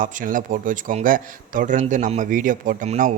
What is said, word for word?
ஆப்ஷனில் போட்டு வச்சுக்கோங்க. தொடர்ந்து நம்ம வீடியோ போட்டோம்னா